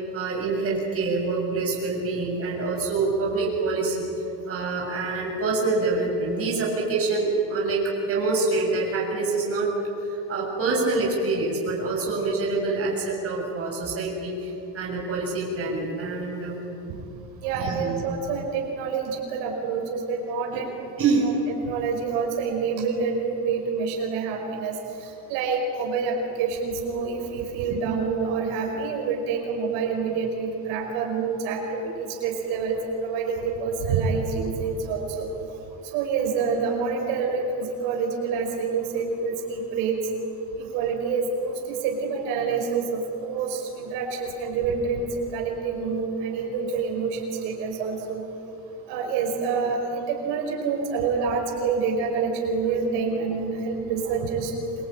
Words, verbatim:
uh, in healthcare, workplace well-being, and also public policy uh, and personal development. These applications uh, like demonstrate that happiness is not a personal experience but also a measurable aspect of uh, society and uh, policy planning. And uh, Yeah, there is also a technological approaches like modern you know, technology also enabled a new way to measure the happiness. Like mobile applications know if we feel down or happy, we will take a mobile immediately to track our moods, activities, stress levels, and providing the personalized insights also. So yes, uh, the monitoring physiological as like you said, the sleep rates, equality is mostly sentiment analysis of most interactions can reveal trends in collective mood and individual emotion status also. Uh, yes, uh, technology tools allow large-scale data collection in real time and help researchers to